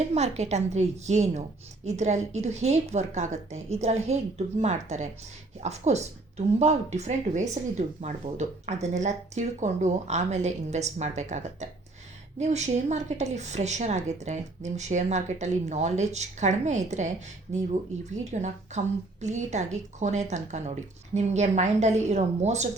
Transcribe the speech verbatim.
Share market ಅಂದರೆ ಏನು, ಇದರಲ್ಲಿ ಇದು ಹೇಗೆ ವರ್ಕ್ ಆಗುತ್ತೆ, ಇದರಲ್ಲಿ ಹೇಗೆ ದುಡ್ಡು ಮಾಡ್ತಾರೆ, ಅಫ್ಕೋರ್ಸ್ ತುಂಬ ಡಿಫ್ರೆಂಟ್ ವೇಸಲ್ಲಿ ದುಡ್ಡು ಮಾಡ್ಬೋದು. ಅದನ್ನೆಲ್ಲ ತಿಳ್ಕೊಂಡು ಆಮೇಲೆ ಇನ್ವೆಸ್ಟ್ ಮಾಡಬೇಕಾಗತ್ತೆ. ನೀವು ಶೇರ್ ಮಾರ್ಕೆಟಲ್ಲಿ ಫ್ರೆಷರ್ ಆಗಿದ್ದರೆ, ನಿಮ್ಮ ಶೇರ್ ಮಾರ್ಕೆಟಲ್ಲಿ ನಾಲೆಡ್ಜ್ ಕಡಿಮೆ ಇದ್ದರೆ, ನೀವು ಈ ವಿಡಿಯೋನ ಕಂಪ್ಲೀಟಾಗಿ ಕೊನೆ ತನಕ ನೋಡಿ. ನಿಮಗೆ ಮೈಂಡಲ್ಲಿ ಇರೋ ಮೋಸ್ಟ್ ಆಫ್